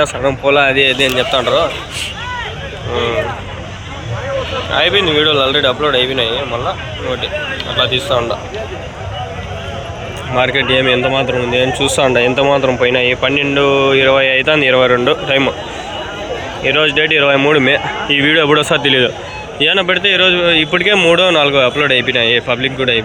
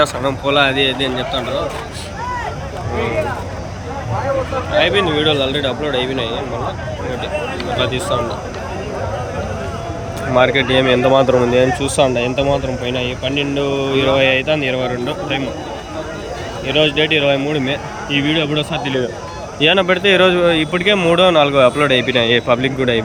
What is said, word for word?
సగం పొలా అది అది అని చెప్తాంటారు. అయిపోయింది వీడియోలు ఆల్రెడీ అప్లోడ్ అయిపోయినాయి. మళ్ళీ ఒకటి అట్లా తీస్తూ ఉండ. మార్కెట్ ఏమి ఎంత మాత్రం ఉంది అని చూస్తూ ఉండ. ఎంత మాత్రం పోయినాయి. పన్నెండు ఇరవై అవుతుంది, ఇరవై రెండు టైము. ఈరోజు డేట్ ఇరవై మూడు మే. ఈ వీడియో ఎప్పుడు వస్తుందో తెలియదు. ఏమైనా పెడితే ఈరోజు ఇప్పటికే మూడో నాలుగో అప్లోడ్ అయిపోయినాయి. పబ్లిక్ కూడా అయిపోయి